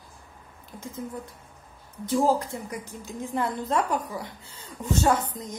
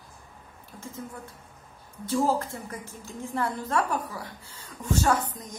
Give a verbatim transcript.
вот этим вот дегтем каким-то, не знаю, ну запах ужасный.